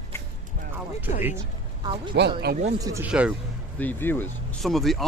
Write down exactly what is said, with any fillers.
Are we to eat. Are we well, going? I wanted to show the viewers some of the